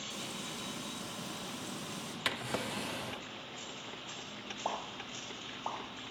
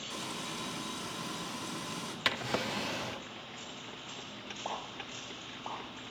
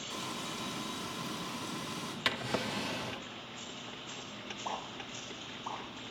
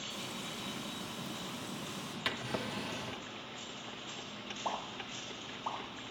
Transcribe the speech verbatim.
(no speech)